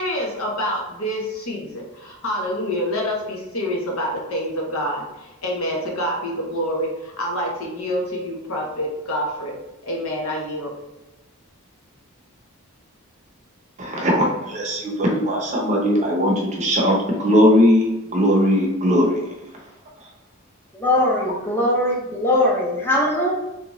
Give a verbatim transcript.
serious about this season. Hallelujah. Let us be serious about the things of God. Amen. To God be the glory. I'd like to yield to you, Prophet Godfrey. Amen. I yield. God bless you very much. Somebody, I want you to shout, glory, glory, glory. Glory, glory, glory. Hallelujah.